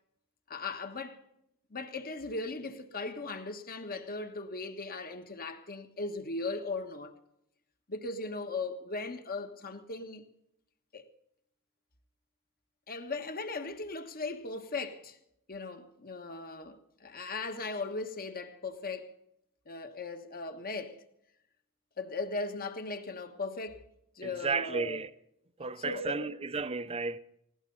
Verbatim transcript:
Uh, but but it is really difficult to understand whether the way they are interacting is real or not, because you know uh, when uh, something and when, when everything looks very perfect, you know uh, as I always say that perfect uh, is a myth. Uh, th- there's nothing like you know perfect uh, Exactly. so Perfection is a myth. I